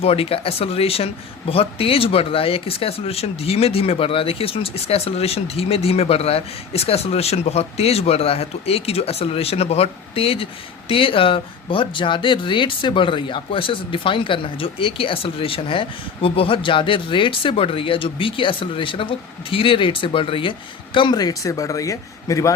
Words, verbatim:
Body का acceleration बहुत तेज़ बढ़ रहा है या किसका एक्सेलरेशन धीमे धीमे बढ़ रहा है। देखिए स्टूडेंट्स, इसका एक्सेलरेशन धीमे धीमे बढ़ रहा है, इसका एक्सेलरेशन बहुत तेज़ बढ़ रहा है। तो ए की जो एक्सेलरेशन है बहुत तेज तेज बहुत ज़्यादा रेट से बढ़ रही है। आपको ऐसे डिफाइन करना है, जो ए की एक्सेलरेशन है वो बहुत ज़्यादा रेट से बढ़ रही है, जो बी की एक्सेलरेशन है वो धीरे रेट से बढ़ रही है, कम रेट से बढ़ रही है। मेरी बात